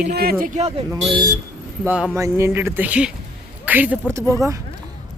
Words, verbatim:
നമ്മൾ മഞ്ഞിൻ്റെ അടുത്തേക്ക് കഴുതപ്പുറത്ത് പോകാം.